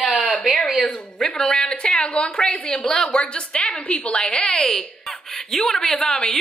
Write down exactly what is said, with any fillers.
Uh, Barry is ripping around the town going crazy in blood work, just stabbing people like, hey, you want to be a zombie. You